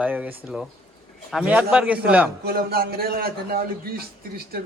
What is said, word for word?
গেছিল, আমি একবার গেছিলাম।